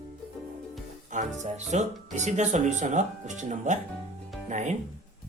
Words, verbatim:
answer. So this is the solution of question number nine.